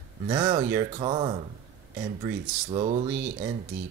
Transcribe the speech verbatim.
Now you're calm and breathe slowly and deeply.